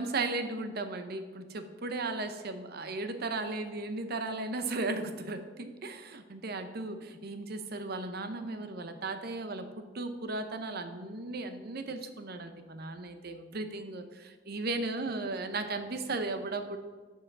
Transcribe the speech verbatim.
సైలెంట్‌గా ఉంటామండి. ఇప్పుడు చెప్పుడే ఆలస్యం. ఆహ్, ఏడు తరాలేంది, ఎన్ని తరాలైనా సరే అడుగుతారండి. అంటే అటు ఏం చేస్తారు, వాళ్ళ నాన్నమ్మ ఎవరు, వాళ్ళ తాతయ్య, వాళ్ళ పుట్టు పురాతనాలు అన్నీ, అన్నీ తెలుసుకున్నాడండి మా నాన్నయితే ఎవ్రీథింగ్. ఈవెన్ నాకనిపిస్తది అప్పుడప్పుడు